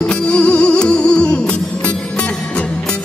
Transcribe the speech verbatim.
(no speech)